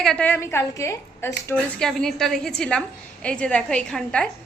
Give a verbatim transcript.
জায়গাটায় আমি কালকে স্টোরেজ ক্যাবিনেটটা রেখেছিলাম, এই যে দেখো এইখানটায়